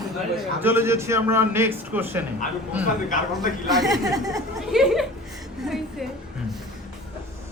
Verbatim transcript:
চলে যাচ্ছি আমরা নেক্সট কোশ্চেনে। আমি কোশ্চেনে কার কথা কি লাগে